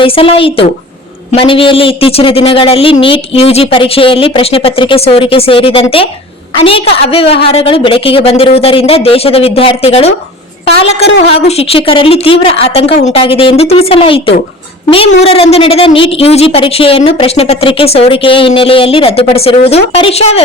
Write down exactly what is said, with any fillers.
ನಿರ್ವಹಿಸಲಾಯಿತು. ಮನವಿಯಲ್ಲಿ ಇತ್ತೀಚಿನ ದಿನಗಳಲ್ಲಿ ನೀಟ್ ಯುಜಿ ಪರೀಕ್ಷೆಯಲ್ಲಿ ಪ್ರಶ್ನೆ ಪತ್ರಿಕೆ ಸೋರಿಕೆ ಸೇರಿದಂತೆ ಅನೇಕ ಅವ್ಯವಹಾರಗಳು ಬೆಳಕಿಗೆ ಬಂದಿರುವುದರಿಂದ ದೇಶದ ವಿದ್ಯಾರ್ಥಿಗಳು, ಪಾಲಕರು ಹಾಗೂ ಶಿಕ್ಷಕರಲ್ಲಿ ತೀವ್ರ ಆತಂಕ ಉಂಟಾಗಿದೆ ಎಂದು ತಿಳಿಸಲಾಯಿತು. ಮೇ ಮೂರರಂದು ನಡೆದ ನೀಟ್ ಯುಜಿ ಪರೀಕ್ಷೆಯನ್ನು ಪ್ರಶ್ನೆ ಪತ್ರಿಕೆ ಸೋರಿಕೆಯ ಹಿನ್ನೆಲೆಯಲ್ಲಿ ರದ್ದುಪಡಿಸಿರುವುದು, ಪರೀಕ್ಷಾ